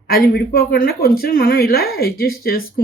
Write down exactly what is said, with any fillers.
అది విడిపోకుండా కొంచెం మనం ఇలా అడ్జస్ట్ చేసుకుంటూ